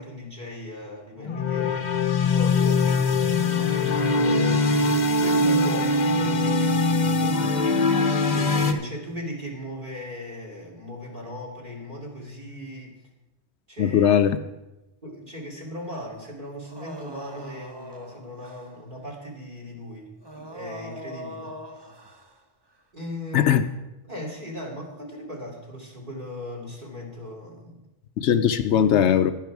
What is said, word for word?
un D J uh, di cioè tu vedi che muove, muove manopole in modo così cioè, naturale, cioè che sembra umano, sembra uno strumento umano, e, sembra una, una parte di, di lui, è incredibile. E, eh sì dai, ma quanto hai pagato tu lo, str- quello, lo strumento? centocinquanta euro.